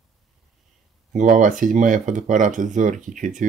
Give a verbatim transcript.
Глава седьмая. Фотоаппараты Зорьки четыре.